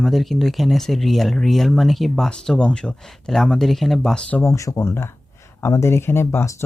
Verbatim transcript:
আমাদের কিন্তু এখানে আছে রিয়েল, রিয়েল মানে কি বাস্তব অংশ। তাহলে আমাদের এখানে বাস্তব অংশ কোনটা? আমাদের এখানে বাস্তব